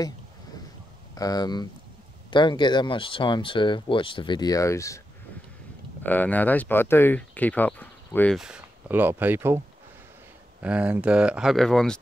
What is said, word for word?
Um, don't get that much time to watch the videos uh, nowadays, but I do keep up with a lot of people, and uh, I hope everyone's